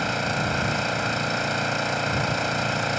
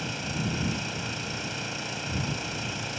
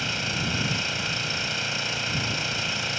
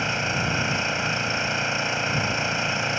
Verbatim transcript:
(no speech)